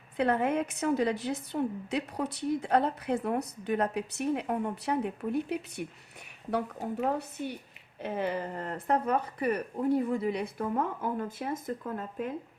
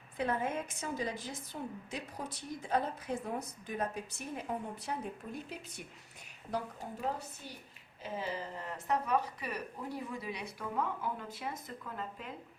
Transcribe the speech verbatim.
C'est la réaction de la digestion des protéines à la présence de la pepsine et on obtient des polypeptides. Donc on doit aussi euh, savoir qu'au niveau de l'estomac, on obtient ce qu'on appelle